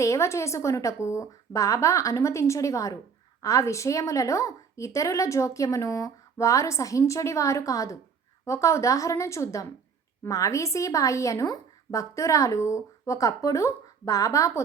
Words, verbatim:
సేవ చేసుకొనుటకు బాబా అనుమతించడివారు. ఆ విషయములలో ఇతరుల జోక్యమును వారు సహించడివారు కాదు. ఒక ఉదాహరణ చూద్దాం. మావీసీబాయి అను భక్తురాలు ఒకప్పుడు బాబా